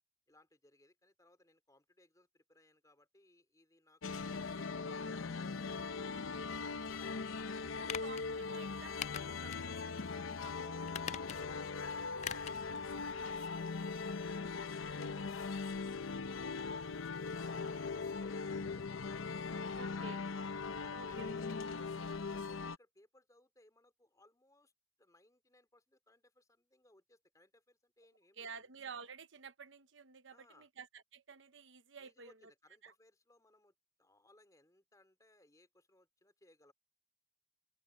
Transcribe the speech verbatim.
ఇలాంటివి జరిగేది. కానీ తర్వాత నేను కాంపిటీటివ్ ఎగ్జామ్స్ ప్రిపేర్ అయ్యాను కాబట్టి ఇది నాకు ఇక్కడ పేపర్ చదివితే మనకు ఆల్మోస్ట్ తొంభై తొమ్మిది శాతం కరెంట్ అఫైర్స్ అన్నీ ఇంగ వచ్చేస్తాయి. కరెంట్ అఫైర్స్ అంటే ఏం ఏం ఓకే. అది ఉండదు. మీరు ఆల్రెడీ చిన్నప్పటి నుంచి ఉంది కాబట్టి ఆ! మీకు ఆ సబ్జెక్ట్ అనేది ఈజీ ఈజీగా అయిపోయి వచ్చేది. ఉండొచ్చు కరెంట్ కదా! అఫైర్స్‌లో మనము చాలా ఇంగ ఎంత అంటే ఏ క్వెషన్ వచ్చినా చేయగలం.